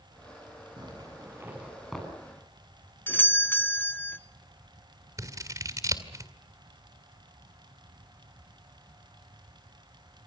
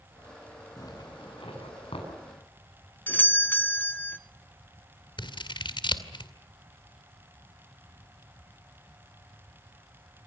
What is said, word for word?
(no speech)